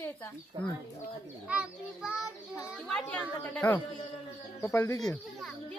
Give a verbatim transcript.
पप्पाला दे की